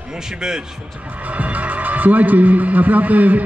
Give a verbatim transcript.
Musi być. Słuchajcie, naprawdę